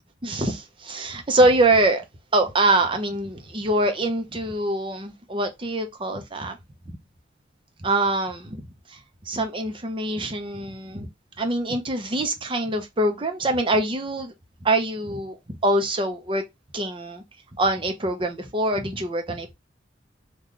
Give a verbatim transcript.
So you're oh uh I mean you're into, what do you call that? Um some information, I mean into these kind of programs. I mean, are you are you also working on a program before, or did you work on a